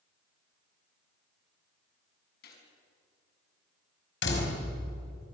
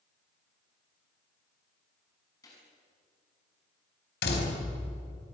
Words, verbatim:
(no speech)